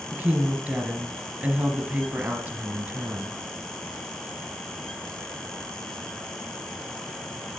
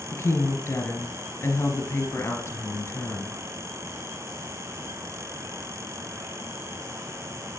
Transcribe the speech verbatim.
The king looked at him and held the paper out to him in turn.